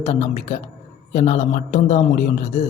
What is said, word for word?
தன்னம்பிக்கை. என்னால் மட்டும்தான் முடியுன்றது